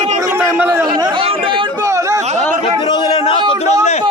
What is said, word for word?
కొద్ది రోజులేనా కొద్ది రోజులే